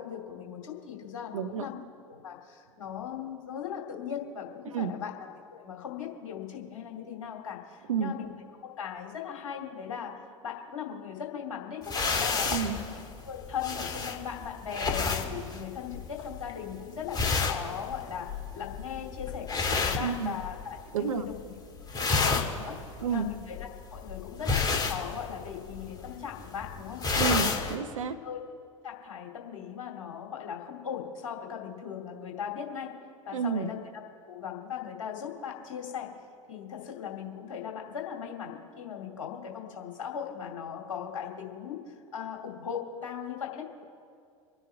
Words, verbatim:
việc của mình một chút thì thực ra nó Đúng cũng rồi. là mà nó nó rất là tự nhiên và cũng không phải là Ừm. bạn là người mà không biết điều chỉnh hay là như thế nào cả. Nhưng mà Ừm. mình thấy có một cái rất là hay đấy là bạn cũng là một người rất may mắn đấy, tức là Ừm. người thân ở xung quanh bạn, bạn bè, người thân trực tiếp trong gia đình cũng rất là có, gọi là, lắng nghe, chia sẻ cảm xúc với bạn Ừm. và cả những Đúng cái rồi. hành động và Ừm. mình thấy là mọi người cũng rất là có, gọi là, để ý đến tâm trạng của bạn, đúng không? Ừm, chính xác. Trạng thái tâm lý mà nó, gọi là, không ổn so với cả bình thường là người ta biết ngay và sau đấy là Ừm. người ta cố gắng và người ta giúp bạn chia sẻ. Thì thật sự là mình cũng thấy là bạn rất là may mắn khi mà mình có một cái vòng tròn xã hội mà nó có cái tính, ờ, ủng hộ cao như vậy đấy.